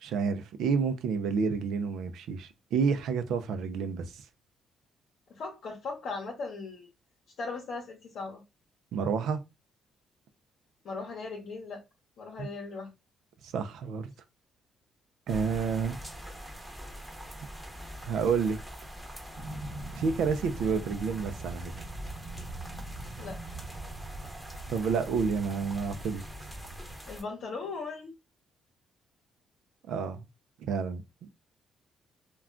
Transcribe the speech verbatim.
مش عارف ايه ممكن يبقى ليه رجلين وما يمشيش، ايه حاجة تقف على الرجلين بس. فكر فكر عامة. اشتغل بس، انا اسئلتي صعبة. مروحة. مروحة ليها رجلين؟ لا، مروحة ليها رجل واحدة. صح برضه. أه هقول لك، في كراسي بتبقى برجلين بس على فكرة. لا. طب لا قولي، انا انا عطل. البنطلون. اه فعلا.